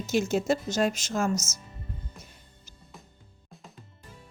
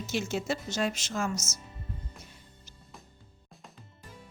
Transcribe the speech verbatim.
келкетіп жайып шығамыз.